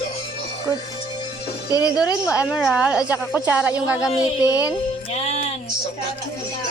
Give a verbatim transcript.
Tinidurin mo, Emerald, at saka kutsara yung gagamitin. Yan, kutsara.